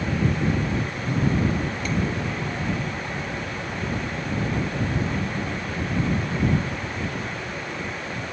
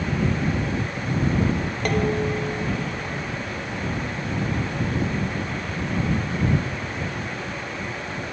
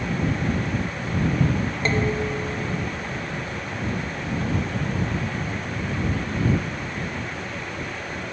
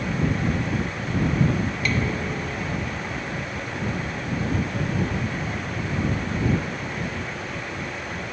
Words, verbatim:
(no speech)